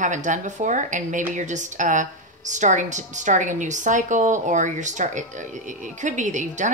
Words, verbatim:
haven't done before, and maybe you're just uh, starting to starting a new cycle, or you're start. It, it could be that you've done